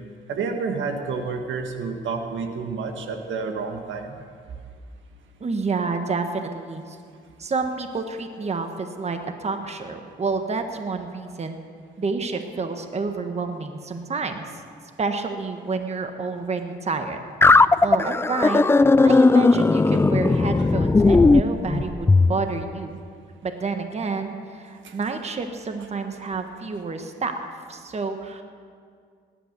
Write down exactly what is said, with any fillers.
Have you ever had coworkers who talk way too much at the wrong time? Yeah, definitely. Some people treat the office like a talk show. Well, that's one reason day shift feels overwhelming sometimes, especially when you're already tired. Well, at night, I imagine you could wear headphones and nobody would bother you. But then again, night shifts sometimes have fewer staff, so